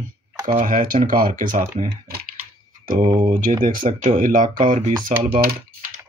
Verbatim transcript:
का है चनकार के साथ में। तो ये देख सकते हो इलाका और बीस साल बाद